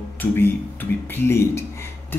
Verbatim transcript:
to be to be played.